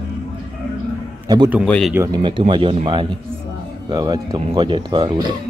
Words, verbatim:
Hebu tungoje John, nimetuma John mahali. Sawa, tumngoje tu arudi.